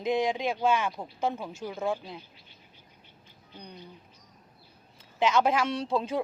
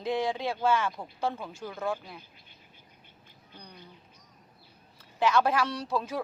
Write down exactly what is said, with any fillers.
เรียเรียกว่าผงต้นผงชูรสไงอืมแต่เอาไปทำผงชู